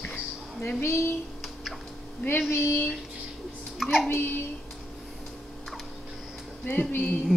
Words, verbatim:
Baby, baby, baby, baby.